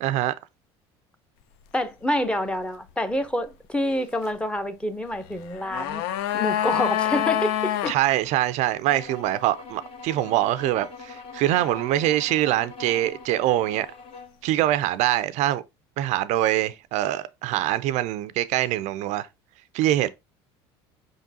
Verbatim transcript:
อ่ะฮะแต่ไม่เดี๋ยวเดี๋ยวเดี๋ยวแต่ที่โคที่กำลังจะพาไปกินนี่หมายถึงร้านหมูกรอบใช่ไหมใช่ใช่ใช่ไม่คือหมายเพราะที่ผมบอกก็คือแบบคือถ้าหมดไม่ใช่ชื่อร้านเจเจโออย่างเงี้ยพี่ก็ไปหาได้ถ้าไปหาโดยเอ่อหาอันที่มันใกล้ๆหนึ่งหนงนัวพี่จะเห็น